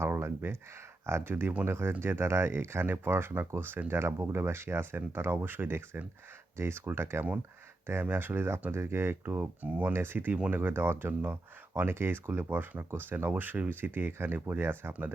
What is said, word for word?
ভালো লাগবে। আর যদি মনে করেন যে যারা এখানে পড়াশোনা করছেন, যারা বগুড়াবাসী আছেন, তারা অবশ্যই দেখছেন যে স্কুলটা কেমন। তাই আমি আসলে আপনাদেরকে একটু মনে স্মৃতি মনে করে দেওয়ার জন্য, অনেকে স্কুলে পড়াশোনা করছেন, অবশ্যই স্মৃতি এখানে পড়ে আছে আপনাদের।